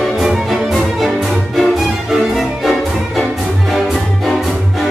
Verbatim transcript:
(no speech)